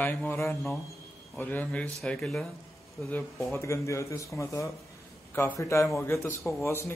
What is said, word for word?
time हो रहा है नौ और ये मेरी साइकिल है तो जो बहुत गंदी होती है इसको मतलब काफी टाइम हो गया तो इसको वॉश नहीं